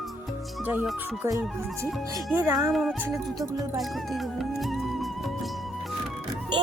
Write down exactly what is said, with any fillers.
যাই হোক শুকাই ভুলছি। এ রাম, আমার ছেলে জুতোগুলো বাইর করতে দেবো।